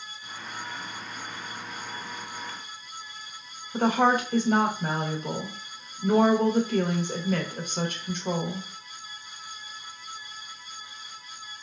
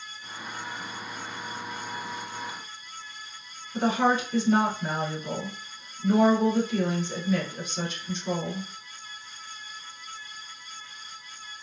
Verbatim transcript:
For the heart is not malleable, nor will the feelings admit of such control.